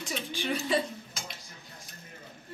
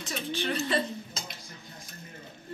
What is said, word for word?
Çok true.